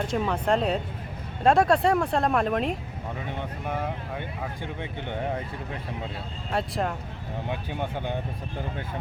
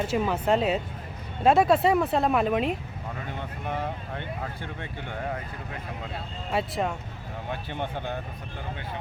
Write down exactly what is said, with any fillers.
चे मसाले आहेत. दादा कसा आहे मसाला मालवणी? मालवणी मसाला आठशे रुपये किलो आहे, ऐंशी रुपये शंभर ग्राम. अच्छा. मच्छी मसाला आहे तो सत्तर रुपये